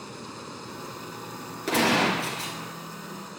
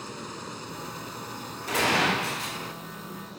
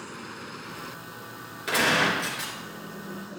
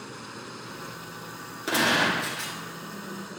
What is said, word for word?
(no speech)